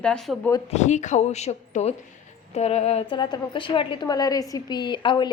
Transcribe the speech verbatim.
दुधासोबतही खाऊ शकतो. तर चला तर मग कशी वाटली तुम्हाला रेसिपी? आवडली